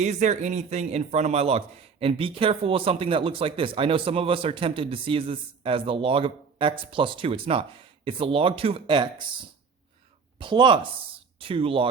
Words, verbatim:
Is there anything in front of my logs? And be careful with something that looks like this. I know some of us are tempted to see this as the log of x plus two. It's not. It's the log two of x plus two log